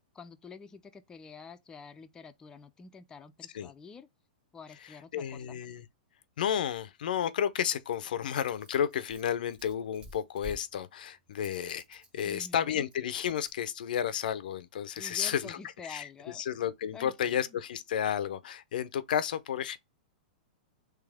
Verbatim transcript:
Cuando tú les dijiste que querías estudiar literatura, ¿no te intentaron Sí. persuadir para estudiar otra cosa? Eh, no, no, creo que se conformaron, creo que finalmente hubo un poco esto de, eh, está Ujú. bien, te dijimos que estudiaras algo, entonces Y ya eso es lo que escogiste algo. eso es lo que importa, ya Okey. escogiste algo. En tu caso, por ej